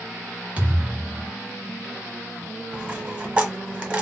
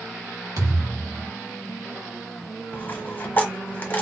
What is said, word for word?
(no speech)